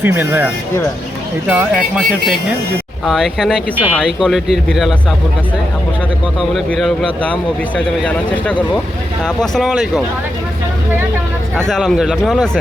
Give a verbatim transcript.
Female ভাইয়া এটা এক মাসের প্রেগনেন্ট। এখানে কিছু হাই কোয়ালিটির বিড়াল আছে আপুর কাছে, আপুর সাথে কথা বলে বিড়ালগুলোর দাম ও বিস্তারিত আমি জানার চেষ্টা করবো। আপু আসসালামু আলাইকুম। আচ্ছা আলহামদুলিল্লাহ, আপনি ভালো আছেন?